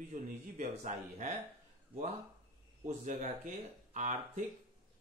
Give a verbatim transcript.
जो निजी व्यवसायी है वह उस जगह के आर्थिक